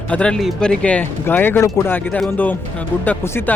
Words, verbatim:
ಅದರಲ್ಲಿ ಇಬ್ಬರಿಗೆ ಗಾಯಗಳು ಕೂಡ ಆಗಿದೆ. ಒಂದು ಗುಡ್ಡ ಕುಸಿತ